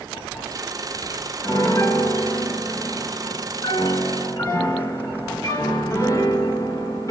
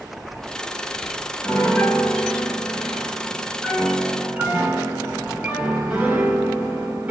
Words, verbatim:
(no speech)